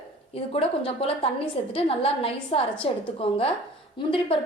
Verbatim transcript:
இது கூட கொஞ்சம் போல் தண்ணி சேர்த்துட்டு நல்லா நைஸாக அரைச்சி எடுத்துக்கோங்க. முந்திரி பருப்பு